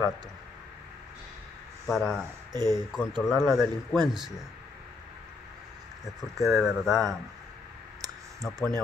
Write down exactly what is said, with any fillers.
rato para eh, controlar la delincuencia, es porque de verdad no pone